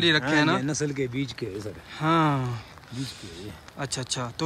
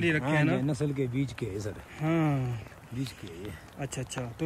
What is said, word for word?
रखे हैं ना, नस्ल के बीज के सर। हाँ बीज के। अच्छा अच्छा। तो